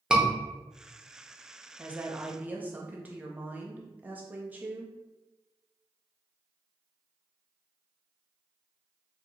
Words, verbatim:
Has that idea sunk into your mind? asked Ling Chu.